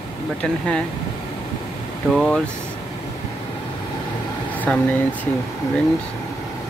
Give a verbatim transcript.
button है, doors, सामने सी wind